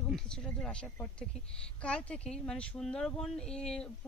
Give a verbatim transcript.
এবং কিছুটা দূর আসার পর থেকেই কাল থেকেই মানে সুন্দরবন এ